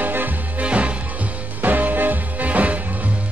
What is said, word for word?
(no speech)